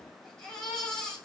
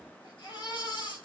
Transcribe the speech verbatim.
(no speech)